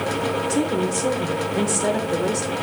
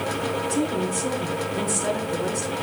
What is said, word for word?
Take a new sleeping instead of the wasting.